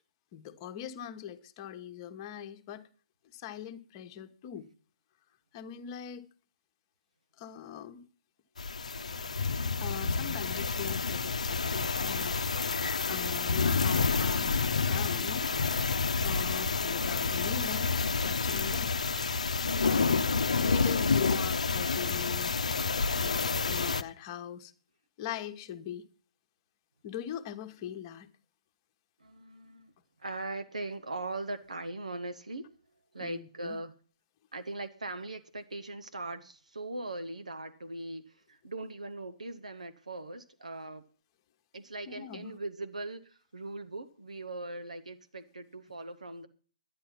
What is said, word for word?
The obvious ones like studies or marriage, but the silent pressure too. I mean, like, um uh, sometimes it feels like expectations uh, make our hearts down uh, without anyone questioning them. We just grow up assuming, you know, that house life should be. Do you ever feel that? I think all the time, honestly, like Mm-hmm. uh, I think like family expectation starts so early that we don't even notice them at first. Uh, it's like an Yeah. invisible rule book we were like expected to follow from